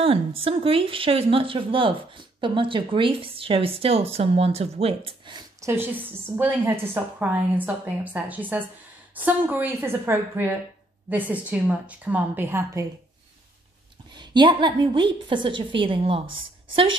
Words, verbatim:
Son, some grief shows much of love, but much of grief shows still some want of wit. So she's willing her to stop crying and stop being upset. She says, some grief is appropriate. This is too much. Come on, be happy. Yet let me weep for such a feeling loss. So